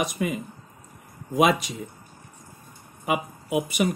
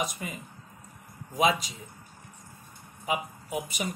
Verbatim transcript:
class में वाच्य आप ऑप्शन